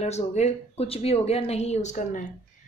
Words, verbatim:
Colours हो गए, कुछ भी हो गया, नहीं यूज़ करना है।